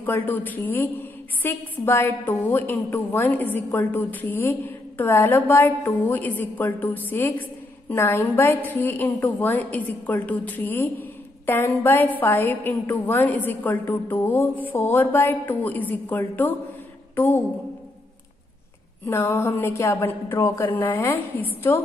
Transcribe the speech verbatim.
equal to three, six by two into one is equal to three, twelve by two is equal to six, nine by three into one is equal to three, ten by five into one is equal to two, four by two is equal to two. Now हमने क्या draw करना है histo